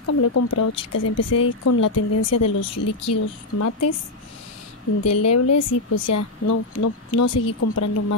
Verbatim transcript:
Me lo he comprado, chicas. Empecé con la tendencia de los líquidos mates indelebles y pues ya no no no seguí comprando más.